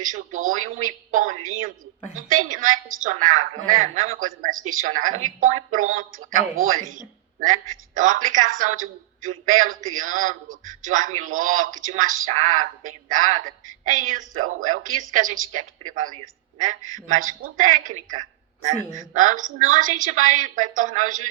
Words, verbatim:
eu dou e um ipom lindo. Não, tem, não é questionável, é. né? Não é uma coisa mais questionável. É um ipom e pronto, acabou é. ali. Né? Então, a aplicação de um, de um belo triângulo, de um armlock, de uma chave bem dada, é isso, é o, é o que isso que a gente quer que prevaleça, né? Mas com técnica, né? Senão a gente vai, vai tornar o